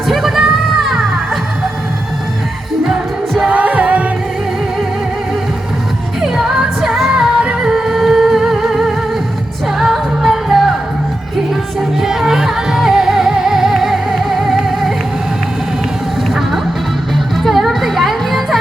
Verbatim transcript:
최고다! 남자는 여자를 정말로 귀찮게 하네. 자, 여러분들 얄미운